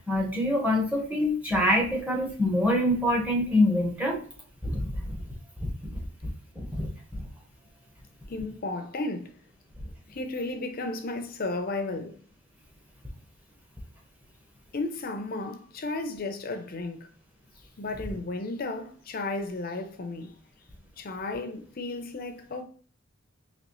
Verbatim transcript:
Uh, do you also feel chai becomes more important in winter? Important. It really becomes my survival. In summer, chai is just a drink, but in winter, chai is life for me. Chai feels like a